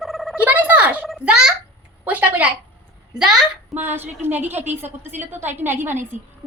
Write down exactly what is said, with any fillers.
কি বানাইছস? যা পরিষ্কার করে আয়। যা। মা আসলে একটু ম্যাগি খেতে ইচ্ছা করতেছিল তো তাই একটু ম্যাগি বানাইছি।